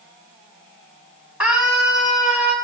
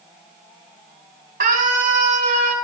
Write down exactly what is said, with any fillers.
(no speech)